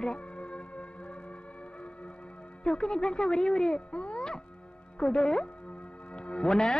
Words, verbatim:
Token அட்வான்ஸா ஒரே ஒரு குடு. உன்னை